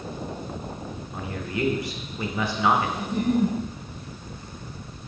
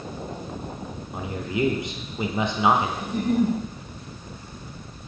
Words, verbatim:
on your views. We must not have.